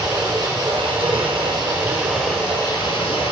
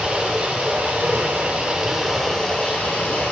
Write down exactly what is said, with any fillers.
(no speech)